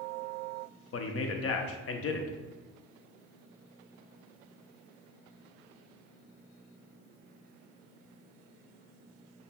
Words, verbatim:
But he made a dash and did it.